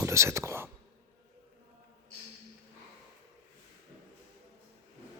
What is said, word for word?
de cette croix.